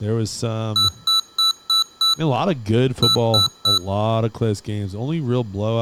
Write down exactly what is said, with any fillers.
There was some, I mean, a lot of good football, a lot of close games. Only real blowout